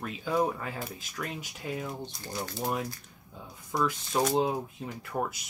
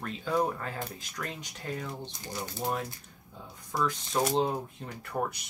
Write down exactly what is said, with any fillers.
three oh, and I have a Strange Tales one oh one uh, first solo Human Torch